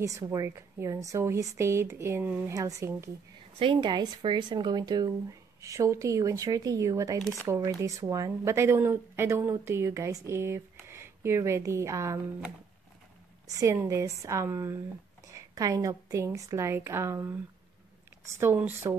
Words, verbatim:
his work. Yun. So, he stayed in Helsinki. So, yun guys, first, I'm going to show to you and share to you what I discovered this one. But I don't know, I don't know to you guys if you already um, seen this um, kind of things like um, stone soap.